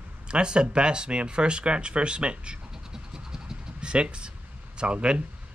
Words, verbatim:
That's the best, man. First scratch, first smash. Six. It's all good.